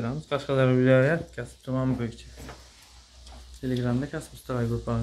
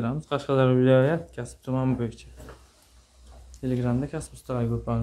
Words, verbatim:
Qashqadaryo viloyat kasb tuman bo'yicha Telegramda kasb ustara guruhi